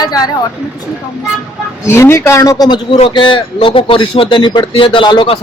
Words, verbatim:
जा रहे हैं और तो मैं कुछ नहीं कहूँगी। इन्हीं कारणों को मजबूर होकर लोगों को रिश्वत देनी पड़ती है, दलालों का